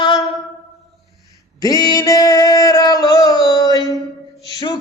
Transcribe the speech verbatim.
দিনের আলোয় সুখ